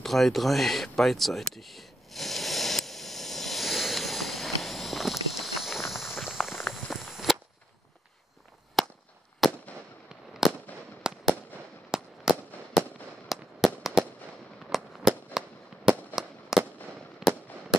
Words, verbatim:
drei drei beidseitig.